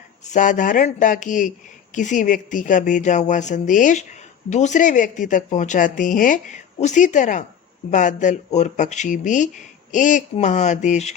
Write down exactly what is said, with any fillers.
साधारणता कि किसी व्यक्ति का भेजा हुआ संदेश दूसरे व्यक्ति तक पहुंचाते हैं, उसी तरह बादल और पक्षी भी एक महादेश